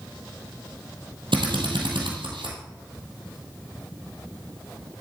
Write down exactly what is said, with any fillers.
(no speech)